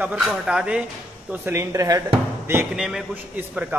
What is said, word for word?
cover को हटा दें तो सिलेंडर हेड देखने में कुछ इस प्रकार